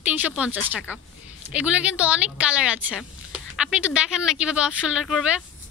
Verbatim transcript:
তিনশো পঞ্চাশ টাকা। এগুলো কিন্তু অনেক কালার আছে, আপনি একটু দেখেন না কিভাবে অফ শোল্ডার করবে।